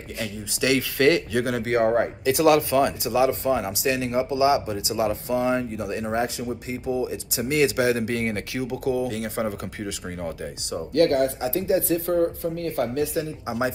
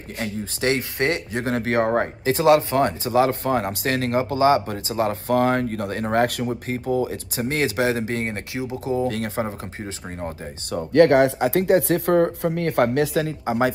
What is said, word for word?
and you stay fit, you're gonna be all right. It's a lot of fun. It's a lot of fun. I'm standing up a lot, but it's a lot of fun. You know, the interaction with people, it's, to me, it's better than being in a cubicle, being in front of a computer screen all day. So yeah, guys, I think that's it for, for me. If I missed any, I might